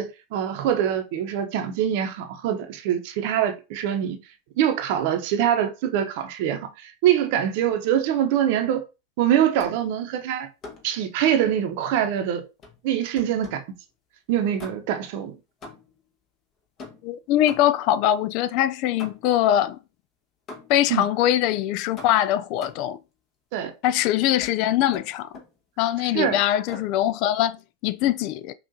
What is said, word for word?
呃，获得比如说奖金也好，或者是其他的，比如说你又考了其他的资格考试也好，那个感觉我觉得这么多年都我没有找到能和它匹配的那种快乐的那一瞬间的感觉，你有那个感受吗？因为高考吧，我觉得它是一个非常规的仪式化的活动，对，它持续的时间那么长，然后那里边就是融合了你自己